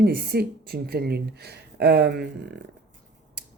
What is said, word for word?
Et c'est une pleine lune. Euh,